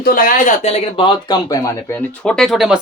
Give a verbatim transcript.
तो लगाए जाते हैं लेकिन बहुत कम पैमाने पे, यानी छोटे छोटे